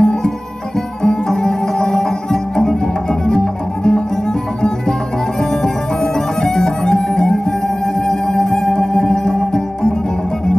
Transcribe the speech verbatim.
(no speech)